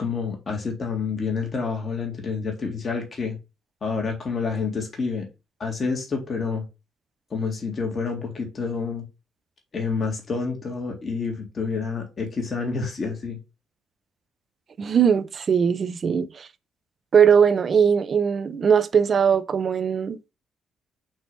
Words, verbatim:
Como hace tan bien el trabajo la inteligencia artificial que ahora como la gente escribe, hace esto, pero como si yo fuera un poquito eh, más tonto y tuviera X años y así. Sí, sí, sí. Pero bueno, ¿y, y no has pensado como en